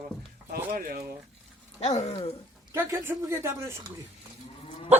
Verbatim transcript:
Ha var ya o. Ya, gel gel süpürge de buraya süpürge.